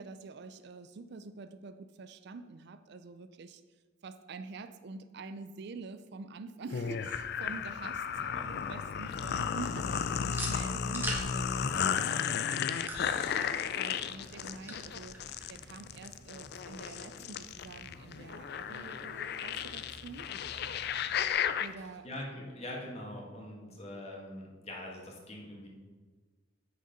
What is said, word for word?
dass ihr euch äh, super, super, duper gut verstanden habt. Also wirklich fast ein Herz und eine Seele vom Anfang ja. von gehasst. Am besten. Der kam erst äh, in der letzten sozusagen in der Oder Ja, ge ja genau. Und, ähm, ja, also das ging irgendwie